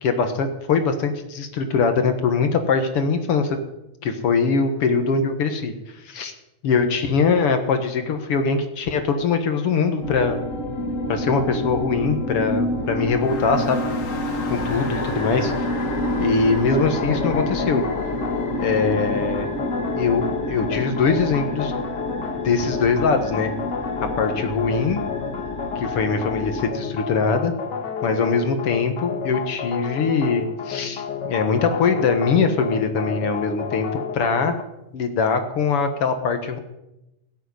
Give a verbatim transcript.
que é bastante, foi bastante desestruturada, né, por muita parte da minha infância, que foi o período onde eu cresci. E eu tinha, posso dizer que eu fui alguém que tinha todos os motivos do mundo para para ser uma pessoa ruim, para para me revoltar, sabe, com tudo e tudo mais. E mesmo assim isso não aconteceu. É, eu, eu tive os dois exemplos desses dois lados, né? A parte ruim, que foi minha família ser desestruturada, mas ao mesmo tempo eu tive é, muito apoio da minha família também, né? Ao mesmo tempo para lidar com aquela parte